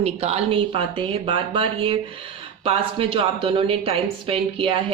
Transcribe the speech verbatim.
निकाल नहीं पाते हैं। बार बार ये पास्ट में जो आप दोनों ने टाइम स्पेंड किया है